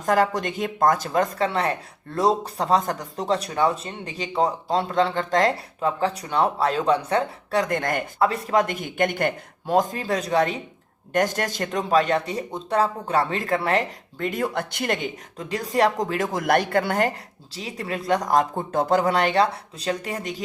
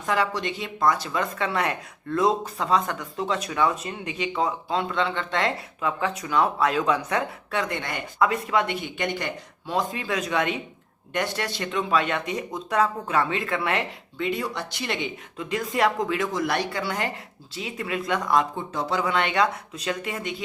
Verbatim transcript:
Sir आपको देखिए पाँच वर्ष करना है। लोकसभा सदस्यों का चुनाव चिन्ह देखिए कौन प्रदान करता है, तो आपका चुनाव आयोग आंसर कर देना है। अब इसके बाद देखिए क्या लिखा है, मौसमी बेरोजगारी डैश डैश क्षेत्रों में पाई जाती है। उत्तर आपको ग्रामीण करना है। वीडियो अच्छी लगे तो दिल से आपको वीडियो को लाइक करना है। जीत मिडिल क्लास आपको टॉपर बनाएगा। तो चलते हैं देखिए